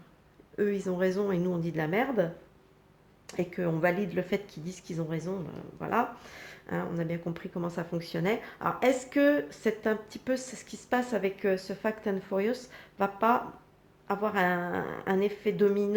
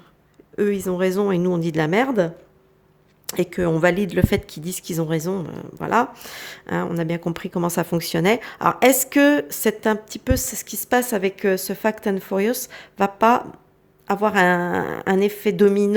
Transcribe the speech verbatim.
eux ils ont raison et nous on dit de la merde, et qu'on valide le fait qu'ils disent qu'ils ont raison, ben voilà, hein, on a bien compris comment ça fonctionnait. Alors est-ce que c'est un petit peu ce qui se passe avec euh, ce Fact and Furious va pas avoir un, un effet domino